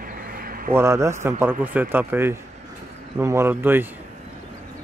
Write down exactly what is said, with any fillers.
ora de astă, în parcursul etapei numărul doi